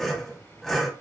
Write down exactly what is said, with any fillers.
(no speech)